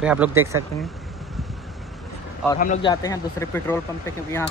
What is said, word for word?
आप लोग देख सकते हैं। और हम लोग जाते हैं दूसरे पेट्रोल पंप पे, क्योंकि यहाँ